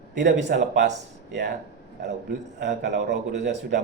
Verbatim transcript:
tidak bisa lepas ya kalau uh, kalau Roh Kudus sudah